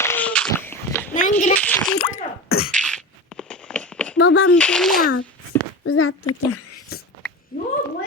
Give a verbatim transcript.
Ben gidip babam geliyor. Uzat tutun.